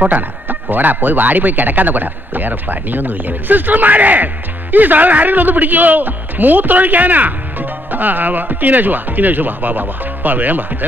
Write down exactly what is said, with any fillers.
പോടാ പോയി വാടി പോയി കിടക്കാന്ന് കൂടാ, വേറെ പണിയൊന്നുമില്ല. സിസ്റ്റർമാരെ ഈ സാധനം ആരെങ്കിലും ഒന്ന് പിടിക്കോ, മൂത്രമൊഴിക്കാനാ. ഇനേശുവാ ഇനേശുവാ വാ വാ വാ വേഗം വാ.